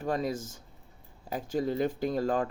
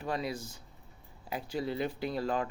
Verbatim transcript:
one is actually lifting a lot